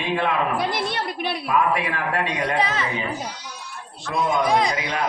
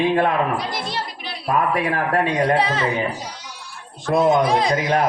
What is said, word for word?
நீங்களா ஆரம்பிச்சு பார்த்தீங்கன்னா தான் நீங்க லேட் பண்றீங்க ஸ்லோவாகுது சரிங்களா